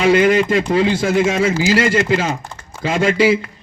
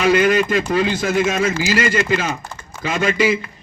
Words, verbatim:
వాళ్ళు ఏదైతే పోలీస్ అధికారులకు నేనే చెప్పినా కాబట్టి